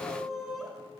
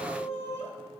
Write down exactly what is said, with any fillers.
(no speech)